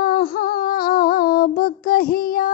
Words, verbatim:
अब कहिया